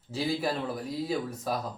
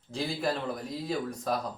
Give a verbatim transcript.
ജീവിക്കാനുമുള്ള വലിയ ഉത്സാഹം